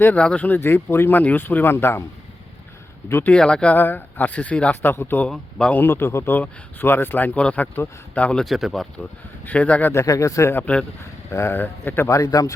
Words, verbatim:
রাজস্থানে যেই পরিমাণ ইউজ পরিমাণ দাম, যদি এলাকা আরসিসি রাস্তা হতো বা উন্নত হতো, সুয়ারেজ লাইন করা থাকতো তাহলে যেতে পারতো। সেই জায়গায় দেখা গেছে আপনার একটা বাড়ির দাম